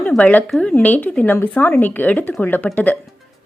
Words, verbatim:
வழக்கு நேற்று தினம் விசாரணைக்கு எடுத்துக் கொள்ளப்பட்டது.